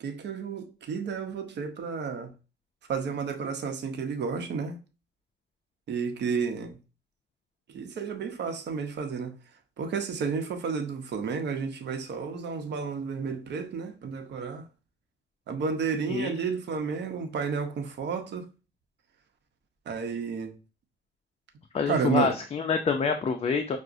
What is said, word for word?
que que eu, que ideia eu vou ter para fazer uma decoração assim que ele goste, né? E que, que seja bem fácil também de fazer, né? Porque assim, se a gente for fazer do Flamengo, a gente vai só usar uns balões vermelho e preto, né? Para decorar. A bandeirinha Sim. ali do Flamengo, um painel com foto. Aí, Faz um cara, não, churrasquinho, né? Também aproveita.